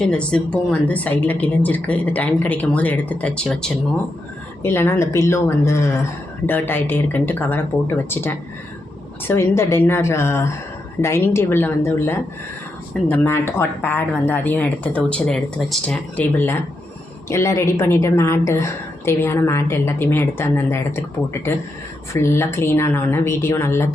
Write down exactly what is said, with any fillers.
இந்த ஜிப்பும் வந்து சைடில் கிழிஞ்சிருக்கு. இது டைம் கிடைக்கும் போது எடுத்து தைச்சி வச்சிடணும், இல்லைனா அந்த பில்லோ வந்து டர்ட் ஆகிட்டே இருக்குன்ட்டு கவரை போட்டு வச்சுட்டேன். ஸோ இந்த டின்னர் டைனிங் டேபிளில் வந்து உள்ள இந்த மேட் ஹாட் பேட் வந்து அதையும் எடுத்து துவைச்சதை எடுத்து வச்சுட்டேன். டேபிளில் எல்லாம் ரெடி பண்ணிவிட்டு மேட்டு தேவையான மேட் எல்லாத்தையுமே எடுத்து அந்தந்த இடத்துக்கு போட்டுட்டு ஃபுல்லாக க்ளீனானவுடனே வீட்டையும் நல்லா